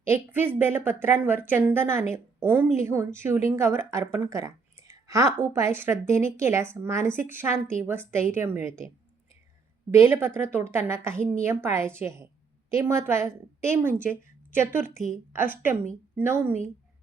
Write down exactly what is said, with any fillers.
एकवीस बेलपत्रांवर चंदनाने ओम लिहून शिवलिंगावर अर्पण करा. हा उपाय श्रद्धेने केल्यास मानसिक शांती व स्थैर्य मिळते. बेलपत्र तोडताना काही नियम पाळायचे आहे. ते महत्त्वा ते म्हणजे चतुर्थी, अष्टमी, नवमी,